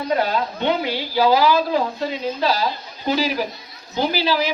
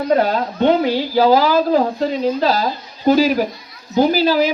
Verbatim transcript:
ಅಂದ್ರ ಭೂಮಿ ಯಾವಾಗ್ಲೂ ಹಸಿರಿನಿಂದ ಕೂಡಿರ್ಬೇಕು. ಭೂಮಿ ನಾವೇ